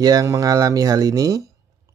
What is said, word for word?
yang mengalami hal ini?